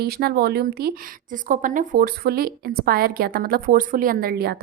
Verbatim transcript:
Additional volume थी जिसको अपन ने फोर्सफुली इंस्पायर किया था, मतलब फोर्सफुली अंदर लिया था।